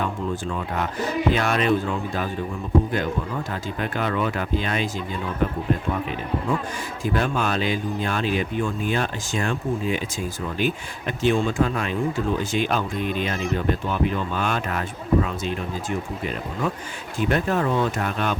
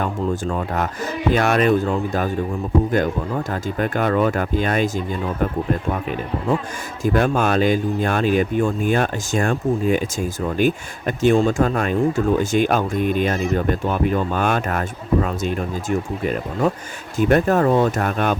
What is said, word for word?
တောင်းမလို့ကျွန်တော်ဒါဖျားတဲ့ကိုကျွန်တော်မိသားစုတွေဝင်မဖူးခဲ့ဘူးပေါ့နော်ဒါဒီဘက်ကတော့ဒါဖျားရဲ့ရှင်ပြန်တော်ဘက်ကိုပဲသွားခဲ့တယ်ပေါ့နော်ဒီဘက်မှာလည်းလူများနေတယ်ပြီးတော့နေကအရန်ပူနေတဲ့အချိန်ဆိုတော့လေအပြင်ကိုမထွက်နိုင်ဘူးဒီလိုအရေးအောက်လေးတွေကနေပြီးတော့ပဲသွားပြီးတော့မှဒါ brown စီတော့မြကြီးကိုဖူးခဲ့တယ်ပေါ့နော်ဒီဘက်ကတော့ဒါက